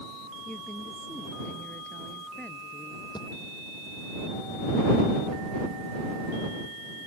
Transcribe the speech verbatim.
You've been deceived in your Italian friend, Louise.